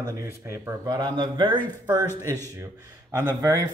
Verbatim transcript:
the newspaper, but on the very first issue, on the very